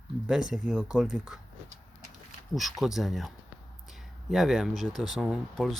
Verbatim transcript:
bez jakiegokolwiek uszkodzenia. Ja wiem, że to są polskie